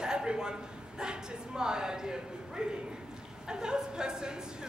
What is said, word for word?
everyone, that is my idea of good breeding. And those persons who